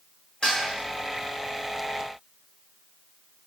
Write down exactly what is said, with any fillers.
(no speech)